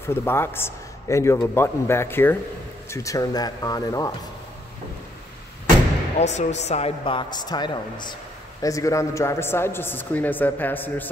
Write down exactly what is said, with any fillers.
for the box, and you have a button back here to turn that on and off. Also side box tie downs. As you go down the driver's side, just as clean as that passenger side.